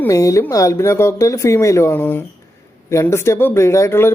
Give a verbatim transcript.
മെയിലും albino cocktail ഫീമെയിലും ആണ്. രണ്ട് സ്റ്റെപ്പ് ബ്രീഡായിട്ടുള്ള